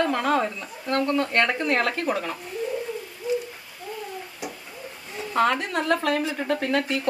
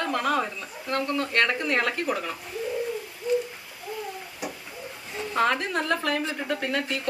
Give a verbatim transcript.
മണമാണ് വരുന്നത്. നമുക്കൊന്ന് ഇടയ്ക്കൊന്ന് ഇളക്കി കൊടുക്കണം. ആദ്യം നല്ല ഫ്ലെയിമിലിട്ടിട്ട് പിന്നെ തീ